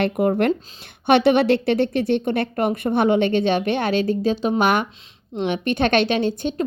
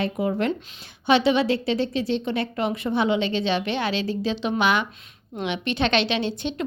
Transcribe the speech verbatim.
Try করবেন, হয়তোবা দেখতে দেখতে যে কোনো একটা অংশ ভালো লেগে যাবে। আর এদিক দিয়ে তো মা পিঠা কাইটা নিচ্ছে, একটু